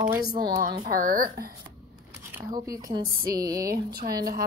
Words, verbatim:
always the long part. I hope you can see. I'm trying to have